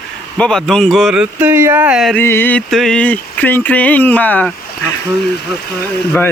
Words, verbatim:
बाबा दंगर तैयारी तै ख्रिं ख्रिं मा